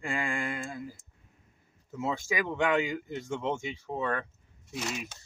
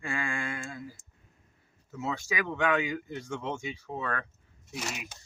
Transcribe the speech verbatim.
and the more stable value is the voltage for the